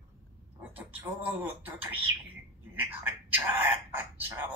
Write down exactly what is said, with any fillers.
What the oh, the